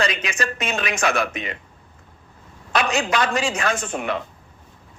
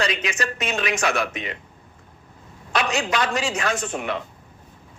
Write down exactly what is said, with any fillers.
तरीके से तीन रिंग्स आ जाती है। अब एक बात मेरी ध्यान से सुनना,